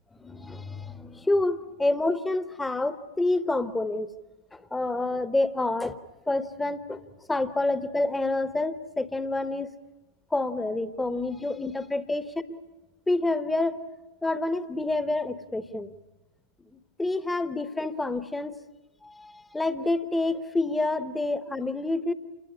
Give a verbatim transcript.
Sure, emotions have three components. Uh, they are first one psychological arousal, second one is cog- the cognitive interpretation, behavior, third one is behavioral expression. Three have different functions, like they take fear, they ability